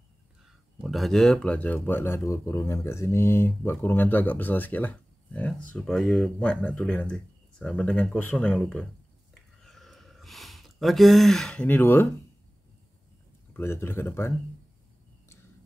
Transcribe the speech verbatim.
Mudah aja, pelajar buatlah dua kurungan kat sini. Buat kurungan tu agak besar sikit lah, ya, supaya muat nak tulis nanti. Sama dengan kosong jangan lupa. Okey, ini dua. Pelajar tulis kat depan.